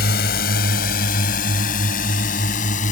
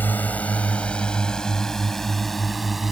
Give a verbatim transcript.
(no speech)